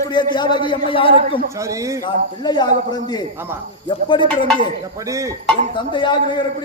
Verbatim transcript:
தேவகி அம்மையாருக்கும் சரி நான் பிள்ளையாக பிறந்தேன். ஆமா, எப்படி பிறந்தேன்? எப்படி என் தந்தையாக